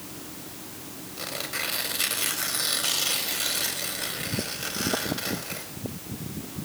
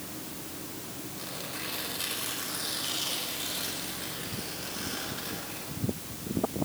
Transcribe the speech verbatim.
(no speech)